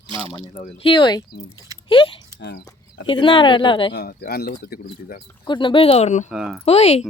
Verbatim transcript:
मामाने लावलेलं ही होय ही हा. आता इथं ते नारळ आणलं होतं. लावलाय हा, ते आणलं होतं तिकडून ते झाड कुठनं बेळगावरनं हा होय